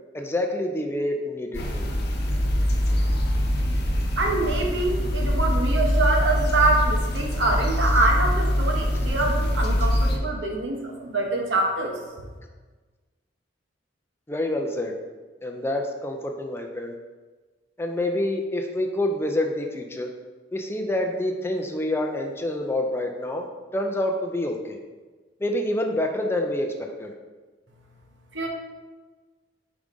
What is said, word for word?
exactly the way it needed to. And maybe it would reassure us that mistakes aren't the end of the story, they are just uncomfortable beginnings of better chapters. Very well said. And that's comforting, my friend. And maybe if we could visit the future, we see that the things we are anxious about right now turns out to be okay. Maybe even better than we expected. Few